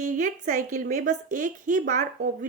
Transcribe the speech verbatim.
period cycle में बस एक ही बार ओव्यूलेशन